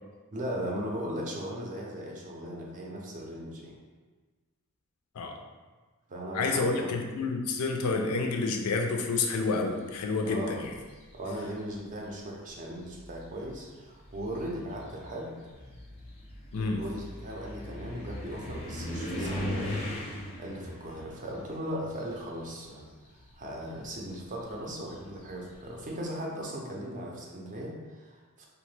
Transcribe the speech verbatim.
لا لا، ما انا بقول لك شغلانه زيها زي اي شغلانه، هي نفس الرينج يعني. اه. فانا عايز اقول لك برضو. الكول سنتر الانجليش بياخدوا فلوس حلوه قوي، حلوه جدا اه، يعني. وانا الانجليش بتاعي مش وحش يعني، الانجليش بتاعي كويس. واوريدي بعت لحد، امم. الانفويس بتاعه قال لي تمام وجاب لي اوفر، بس مش في اسكندريه، قال لي في القاهره. فقلت له لا، فقال لي خلاص هسيب لي فتره بس وهجيب لك حاجه في القاهره. في كذا حد اصلا كلمني على في اسكندريه،